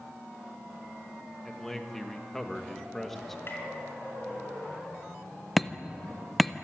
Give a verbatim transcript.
At length he recovered his presence.